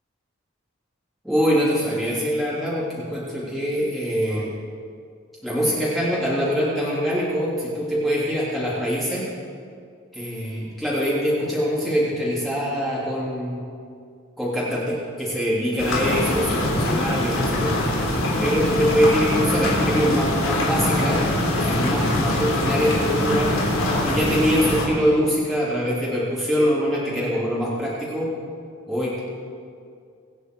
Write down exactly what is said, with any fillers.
Uy, no te sabría decir la verdad porque encuentro que eh, la música es algo tan natural, tan orgánico, si tú te puedes ir hasta las raíces. Eh, claro, hoy en día escuchamos música industrializada con, con cantantes que se dedican a eso, son profesionales, qué sé yo. Pero tú te puedes ir incluso a la expresión más, más básica, eh, más, más originaria de la cultura, y ya tenían su estilo de música a través de percusión normalmente, que era como lo más práctico. Hoy